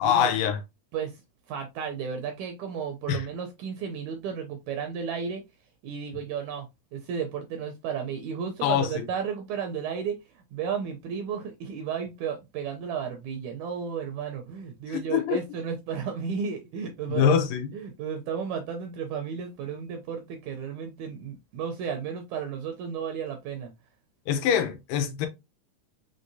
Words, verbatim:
Ah, ya. Pues fatal, de verdad que como por lo menos quince minutos recuperando el aire y digo yo, no, este deporte no es para mí. Y justo No, cuando me sí. estaba recuperando el aire, veo a mi primo y va y pe- pegando la barbilla. No, hermano, digo yo, esto no es para mí. Nos, No, van- sí. nos estamos matando entre familias por un deporte que realmente, no sé, al menos para nosotros no valía la pena. Es que, este,